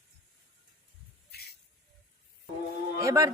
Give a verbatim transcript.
এবার